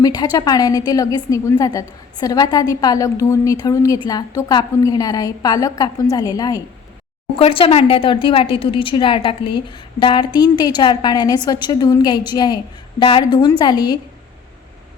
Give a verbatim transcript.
मिठाच्या पाण्याने ते लगेच निघून जातात. सर्वात आधी पालक धुवून निथळून घेतला. तो कापून घेणार आहे. पालक कापून झालेला आहे. कुकरच्या भांड्यात अर्धी वाटी तुरीची डाळ टाकली. डाळ तीन ते चार पाण्याने स्वच्छ धुवून घ्यायची आहे. डाळ धुवून झाली